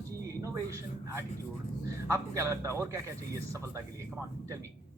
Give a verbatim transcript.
जी, innovation, attitude, आपको क्या लगता है और क्या-क्या चाहिए सफलता के लिए? Come on tell me.